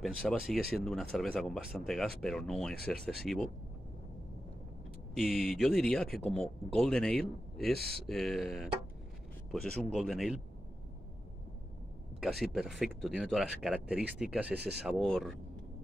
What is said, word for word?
Pensaba sigue siendo una cerveza con bastante gas, pero no es excesivo. Y yo diría que como Golden Ale es, eh, pues es un Golden Ale casi perfecto. Tiene todas las características, ese sabor